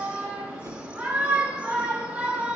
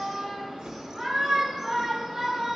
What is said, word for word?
(no speech)